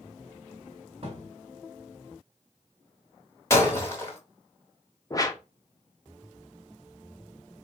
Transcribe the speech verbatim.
(no speech)